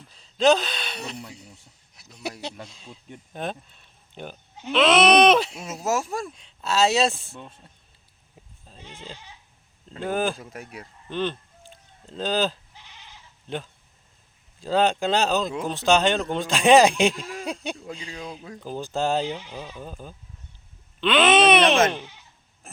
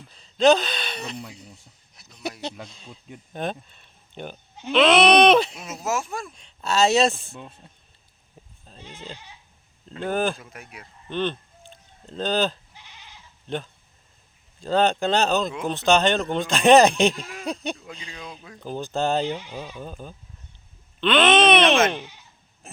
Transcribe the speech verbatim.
Gamay mo sa. Gamay lagpot yun. Ha? Yo. Oh! Bawas man. Ayos. Bawas. Ayos ya. Lo. Tiger. Hmm. Lo. Lo. Kana kana oh, kumusta hayo? Kumusta hayo? Kumusta hayo? Oh, oh, oh. Mm.